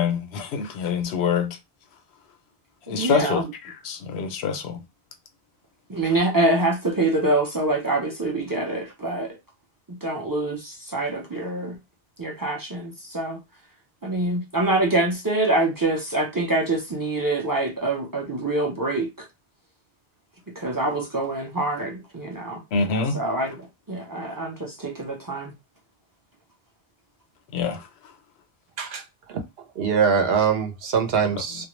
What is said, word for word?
heading to work. It's stressful. Yeah. It's really stressful. I mean, it, it has to pay the bills, so like obviously we get it, but don't lose sight of your your passions. So, I mean, I'm not against it. I just, I think I just needed like a, a real break because I was going hard, you know. Mm-hmm. So I, yeah, I, I'm just taking the time. Yeah. Yeah. Um. Sometimes